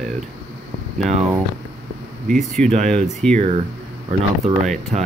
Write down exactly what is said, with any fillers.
diode. Now, these two diodes here are not the right type.